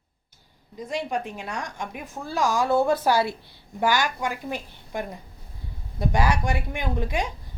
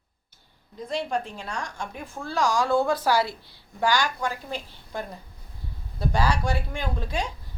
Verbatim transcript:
design பார்த்தீங்கன்னா அப்படியே ஃபுல்லாக ஆல் ஓவர் சாரீ பேக் வரைக்குமே பாருங்கள், இந்த பேக் வரைக்குமே உங்களுக்கு